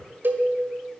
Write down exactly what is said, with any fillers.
(no speech)